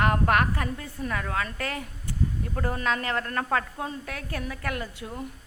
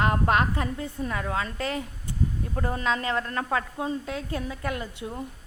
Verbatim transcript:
బాగా కనిపిస్తున్నారు. అంటే ఇప్పుడు నన్ను ఎవరైనా పట్టుకుంటే కిందకి వెళ్ళొచ్చు,